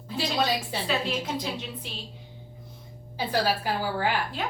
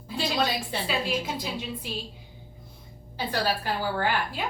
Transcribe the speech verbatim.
We didn't want to extend, extend the contingency. And so that's kind of where we're at. Yeah.